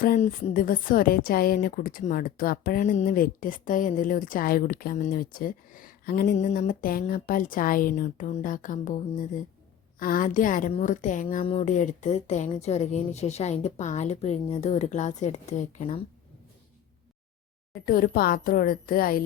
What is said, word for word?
Friends, ദിവസം ഒരേ ചായ തന്നെ കുടിച്ച് മടുത്തു. അപ്പോഴാണ് ഇന്ന് വ്യത്യസ്തമായി എന്തെങ്കിലും ഒരു ചായ കുടിക്കാമെന്ന് വെച്ച് അങ്ങനെ ഇന്ന് നമ്മൾ തേങ്ങാപ്പാൽ ചായയാണ് കേട്ടോ ഉണ്ടാക്കാൻ പോകുന്നത്. ആദ്യം അരമുറി തേങ്ങാമൂടി എടുത്ത് തേങ്ങ ചുരകിയതിന് ശേഷം അതിൻ്റെ പാല് പിഴിഞ്ഞത് ഒരു ഗ്ലാസ് എടുത്ത് വെക്കണം. എന്നിട്ട് ഒരു പാത്രം എടുത്ത് അതിൽ